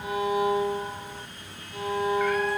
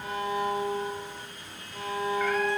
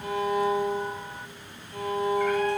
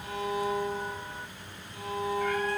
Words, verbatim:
(no speech)